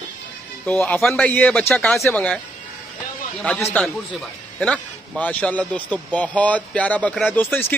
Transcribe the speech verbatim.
तो आफान भाई ये बच्चा कहाँ से मंगा है? राजस्थान से है ना। माशाल्लाह दोस्तों बहुत प्यारा बकरा है दोस्तों। इसकी